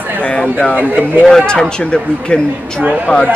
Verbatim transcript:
And um, the more attention that we can draw, uh,